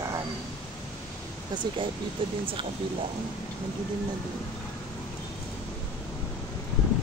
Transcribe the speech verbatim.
Um, kasi kahit dito din sa kabila, madilim na din.